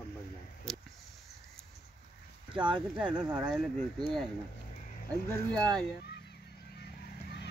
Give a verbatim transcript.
चार के ढेर सारा देते हैं इधर भी आया